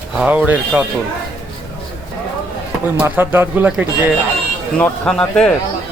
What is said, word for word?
হাওড়ের কাতল, ওই মাথার দাঁতগুলা কেটে যে নটখানাতে